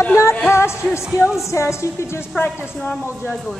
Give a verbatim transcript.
If you have not passed your skills test, you could just practice normal juggling.